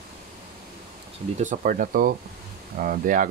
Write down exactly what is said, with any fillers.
So dito sa part na to, uh, diagonal